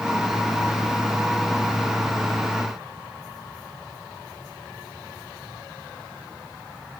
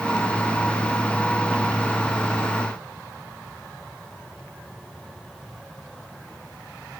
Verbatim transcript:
(no speech)